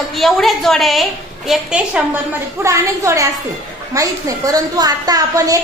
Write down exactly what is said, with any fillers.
एवढ्याच जोड्या आहे, एक ते शंभर मध्ये, पुढे अनेक जोड्या असतील माहित नाही, परंतु आता आपण एक